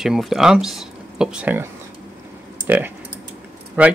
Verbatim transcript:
Move the arms. Oops, hang on. There. Right.